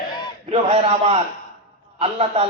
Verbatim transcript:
প্রিয় ভাইরা আমার, আল্লাহ তাআলা